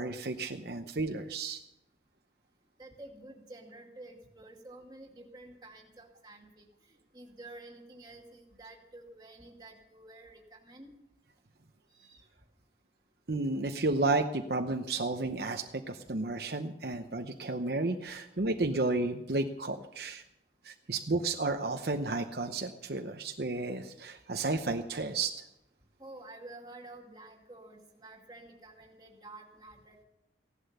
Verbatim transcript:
fiction, and thrillers. That's a good genre to explore. So many different kinds of science. Is there anything else is that when that you will recommend? Mm, if you like the problem solving aspect of The Martian and Project Hail Mary, you might enjoy Blake Koch. His books are often high concept thrillers with a sci fi twist. Oh, I've heard of Black Codes. My friend recommended Dark Matter.